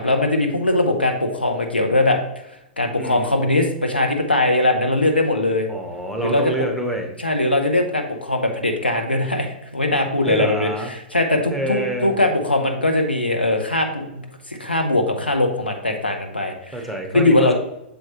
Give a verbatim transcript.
แล้วมันจะมีพวกเรื่องระบบการปกครองมาเกี่ยวด้วยแบบการปกครองคอมมิวนิสต์ประชาธิปไตยอะไรแบบนั้นเราเลือกได้หมดเลยอ๋อเราต้องเลือกด้วยใช่หรือเราจะเลือกการปกครองแบบเผด็จการก็ได้ไม่น่าพูดเลยเราเลยใช่แต่ทุกทุกทุกการปกครองมันก็จะมีเอ่อค่าค่าบวกกับค่าลบของมันแตกต่างกันไปเข้าใจขึ้นอยู่ว่าเรา